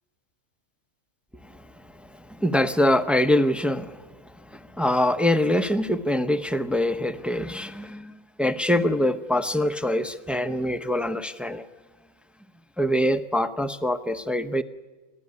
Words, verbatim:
That's the ideal vision. Uh, a relationship enriched by heritage, yet shaped by personal choice and mutual understanding, where partners walk side by